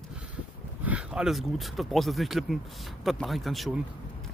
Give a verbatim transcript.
alles gut, das brauchst du jetzt nicht klippen, das mache ich dann schon.